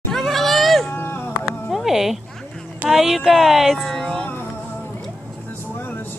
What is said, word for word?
Hey. Hi, you guys.